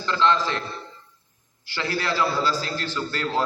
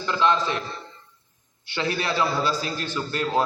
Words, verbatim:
प्रकार से शहीद आजम भगत सिंह जी, सुखदेव और